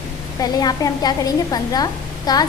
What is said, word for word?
पहले यहाँ पे हम क्या करेंगे, पंद्रह का